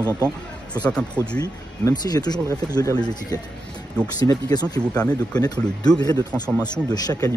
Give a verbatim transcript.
De temps en temps, sur certains produits, même si j'ai toujours le réflexe de lire les étiquettes. Donc c'est une application qui vous permet de connaître le degré de transformation de chaque aliment.